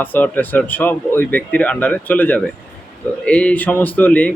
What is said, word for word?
Password টাসওয়ার্ড সব ওই ব্যক্তির আন্ডারে চলে যাবে। তো এই সমস্ত লিঙ্ক